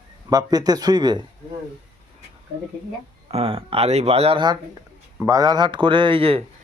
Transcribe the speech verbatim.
বা পেতে শুইবে। হ্যাঁ আর এই বাজার হাট বাজার হাট করে এই যে